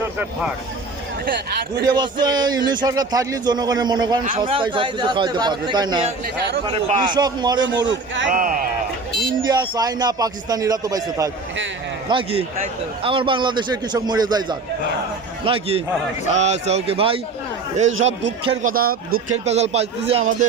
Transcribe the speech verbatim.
দুই বছর ইউনিয়ন সরকার থাকলে জনগণের মনে করেন সস্তায় সব কিছু খাওয়াতে পারবে, তাই না? কৃষক মরে মরুক, ইন্ডিয়া চায়না পাকিস্তানিরা তো বাইসে থাক নাকি? আমার বাংলাদেশের কৃষক মরে যায় যাক নাকি? আচ্ছা ওকে ভাই, এই সব দুঃখের কথা, দুঃখের পেজাল পাইতেছে আমাদের।